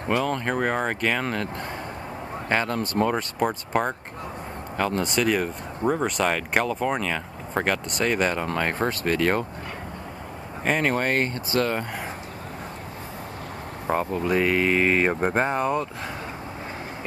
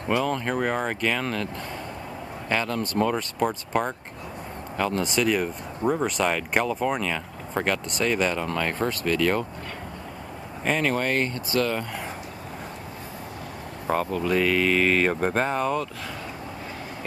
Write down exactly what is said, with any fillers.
Well, here we are again at Adams Motorsports Park out in the city of Riverside, California. Forgot to say that on my first video. Anyway, it's uh, probably about